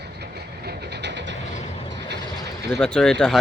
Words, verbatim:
দেখতে পাচ্ছ এটা